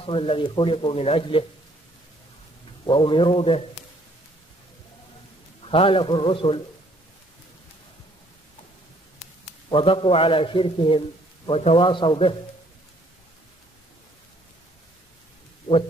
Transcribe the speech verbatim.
الذي خلقوا من أجله وأمروا به، خالفوا الرسل وبقوا على شركهم وتواصوا به